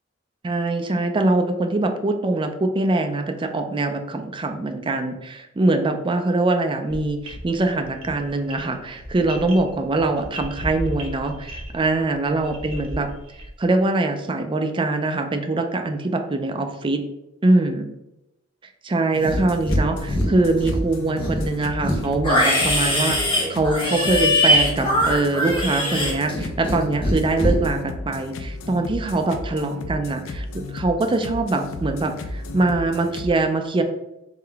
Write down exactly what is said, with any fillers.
ใช่ ๆ แต่เราเป็นคนที่แบบพูดตรงแล้วพูดไม่แรงนะ แต่จะออกแนวแบบขำ ๆ เหมือนกัน เหมือนแบบว่า เขาเรียกว่าอะไรอะ มี มีสถานการณ์หนึ่งอะค่ะ คือเราต้องบอกก่อนว่าเราอะทำค่ายมวยเนาะ อา แล้วเราอะเป็นเหมือนแบบ เขาเรียกว่าอะไรอะ สายบริการอะค่ะ เป็นธุรการที่แบบอยู่ในออฟฟิศ อืม ใช่ แล้วคราวนี้เนาะ คือมีครูมวยคนหนึ่งอะค่ะ เขาเหมือนแบบประมาณว่า เขา เขาเคยเป็นแฟนกับ เอ่อ ลูกค้าคนเนี้ย แล้วตอนเนี้ยคือได้เลิกรากันไป ตอนที่เขาแบบทะเลาะกันน่ะ เขาก็จะชอบแบบ เหมือนแบบมา มาเคลียร์ มาเคลียร์